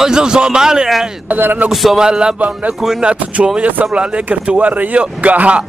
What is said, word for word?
إذا صومالي أنا أقول صومالي لا بأنا كوينا تشومي سبلا لي كرتوار ريو قها